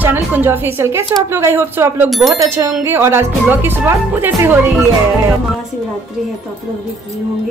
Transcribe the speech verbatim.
Channel कुंज official. कैसे आप लोग? आई होप सो आप लोग बहुत अच्छे होंगे। और आज की ब्लॉग की शुरुआत पूजे से हो रही है। महाशिवरात्रि है तो आप लोग भी फ्री होंगे।